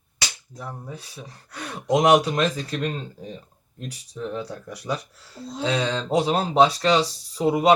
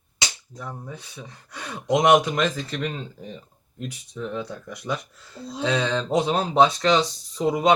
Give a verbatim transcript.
Yanlış. on altı Mayıs iki bin üçtü evet arkadaşlar. Ee, o zaman başka soru var.